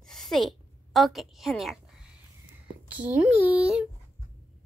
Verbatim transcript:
Sí. Ok, genial. Kimi.